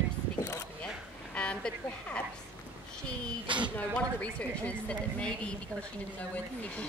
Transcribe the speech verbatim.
speak Dalton yet, um, but perhaps she didn't know, one of the researchers said that maybe because she didn't know where the fish